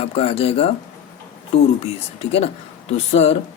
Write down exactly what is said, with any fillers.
आपका आ जाएगा to rupees, ठीक है ना। तो सर